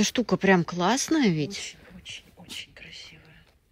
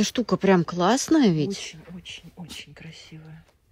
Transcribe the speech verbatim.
Штука прям классная ведь. Очень, очень, очень красивая.